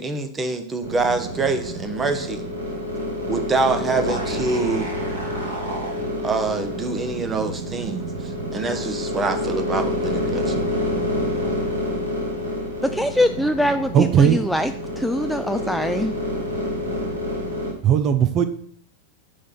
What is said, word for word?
anything through God's grace and mercy without having to uh, do any of those things. And that's just what I feel about manipulation. But can't you do that with people okay. you like too, though? Oh, sorry. Hold on, before